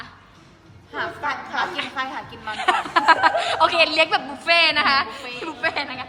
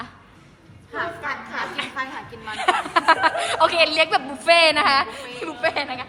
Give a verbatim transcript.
หาหากินใครหากินมันโอเคเลี้ยงแบบบุฟเฟ่นะคะบุฟเฟ่นะคะ